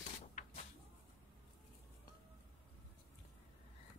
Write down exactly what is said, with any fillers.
(no speech)